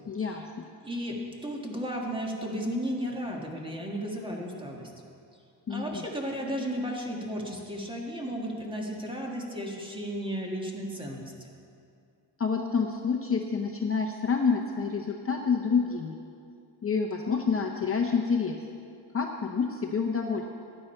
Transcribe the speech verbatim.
Ясно. И тут главное, чтобы изменения радовали, а не вызывали усталость. А Мгм. вообще говоря, даже небольшие творческие шаги могут приносить радость и ощущение личной ценности. А вот в том случае, если начинаешь сравнивать свои результаты с другими, и, возможно, теряешь интерес, как вернуть себе удовольствие?